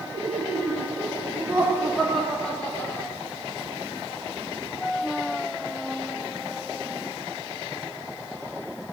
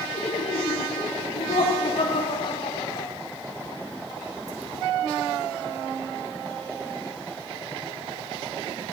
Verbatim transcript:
(no speech)